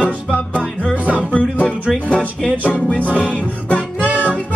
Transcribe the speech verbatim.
Push by buying her some fruity little drink, cause she can't shoot whiskey.